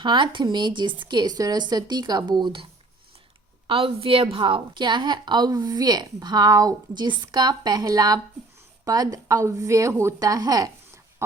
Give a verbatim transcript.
हाथ में जिसके सरस्वती का बोध। अव्यय भाव क्या है? अव्यय भाव जिसका पहला पद अव्यय होता है